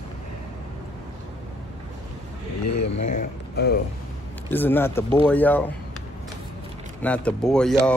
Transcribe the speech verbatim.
Yeah, man. Oh, this is not the boy, y'all. Not the boy, y'all.